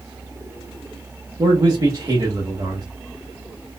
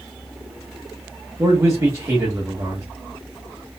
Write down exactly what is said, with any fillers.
Lord Wisbeach hated little dogs.